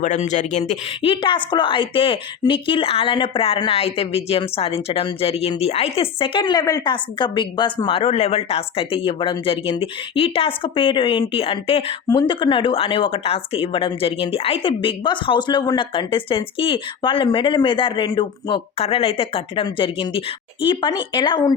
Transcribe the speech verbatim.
ఇవ్వడం జరిగింది. ఈ టాస్క్లో అయితే నిఖిల్ అలానే ప్రేరణ అయితే విజయం సాధించడం జరిగింది. అయితే సెకండ్ లెవెల్ టాస్క్గా బిగ్ బాస్ మరో లెవెల్ టాస్క్ అయితే ఇవ్వడం జరిగింది. ఈ టాస్క్ పేరు ఏంటి అంటే ముందుకు నడు అనే ఒక టాస్క్ ఇవ్వడం జరిగింది. అయితే బిగ్ బాస్ హౌస్లో ఉన్న కంటెస్టెంట్స్కి వాళ్ళ మెడల మీద రెండు కర్రలు అయితే కట్టడం జరిగింది. ఈ పని ఎలా